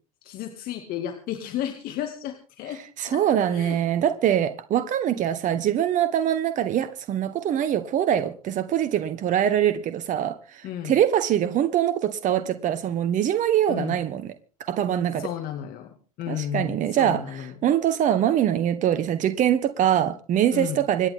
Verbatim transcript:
傷ついてやっていけない気がしちゃって。そうだね。だって、わかんなきゃさ、自分の頭の中で、いや、そんなことないよ、こうだよってさ、ポジティブに捉えられるけどさ、テレうん。パシーで本当のこと伝わっちゃったらさ、もうねじ曲げようがないうん。もんね。頭の中で。そうなのよ。う確かにん。ね。じそうゃあ、なのよ。ほんとさ、マミの言う通りさ、受験とか面接とかうん。で